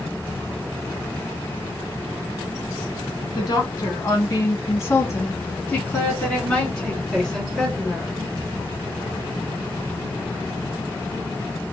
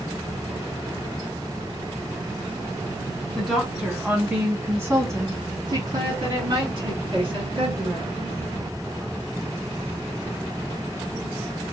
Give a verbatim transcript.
The doctor, on being consulted, declared that it might take place in February.